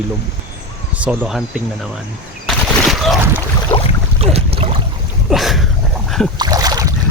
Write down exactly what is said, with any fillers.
Solo hunting na naman.